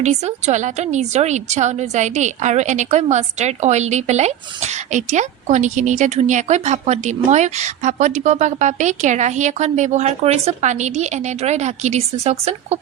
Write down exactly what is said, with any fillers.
দিছোঁ জ্বলাটো নিজৰ ইচ্ছা অনুযায়ী দেই আৰু এনেকৈ মাষ্টাৰ্ড অইল দি পেলাই এতিয়া কণীখিনি এতিয়া ধুনীয়াকৈ ভাপত দিম মই ভাপত দিব বাবে কেৰাহী এখন ব্যৱহাৰ কৰিছোঁ পানী দি এনেদৰে ঢাকি দিছোঁ চাওকচোন খুব